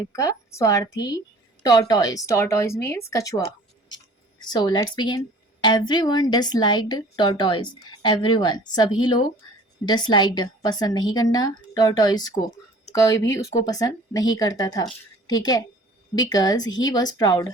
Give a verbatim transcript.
का Swarthi, tortoise. Tortoise means kachua. So let's begin. Everyone disliked tortoise. Everyone, सभी लोग, disliked पसंद नहीं करना, tortoise को, कोई भी उसको पसंद नहीं करता था, ठीक है, because he was proud.